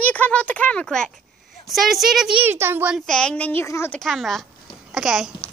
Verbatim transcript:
You come hold the camera quick. So as soon as you've done one thing, then you can hold the camera. Okay.